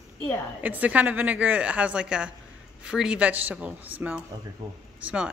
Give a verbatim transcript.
Yeah. It's the kind of vinegar that has like a fruity vegetable smell. Okay, cool. Smell it.